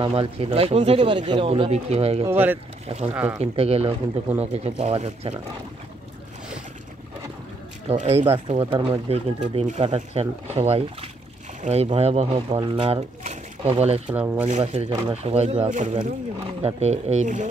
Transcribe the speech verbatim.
মাল ছিল সবগুলো বিক্রি হয়ে গেছে, এখন তো কিনতে গেলেও কিন্তু কোনো কিছু পাওয়া যাচ্ছে না। তো এই বাস্তবতার মধ্যেই কিন্তু দিন কাটাচ্ছেন সবাই। তো এই ভয়াবহ বন্যার কবলে সুনামগঞ্জবাসীর জন্য সবাই দোয়া করবেন, যাতে এই